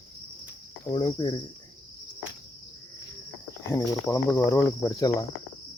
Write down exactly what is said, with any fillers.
அவ்வளோக்கு இருக்குது. இன்றைக்கி ஒரு குழம்புக்கு வறுவலுக்கு பறிச்சிடலாம்.